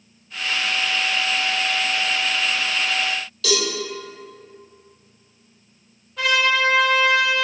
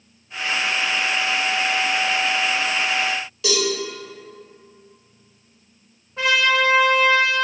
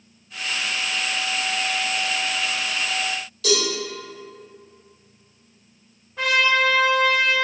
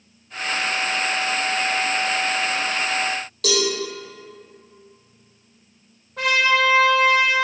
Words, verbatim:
(no speech)